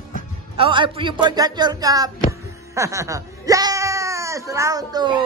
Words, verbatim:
Oh, I, you forgot your cup. Yes! Round two.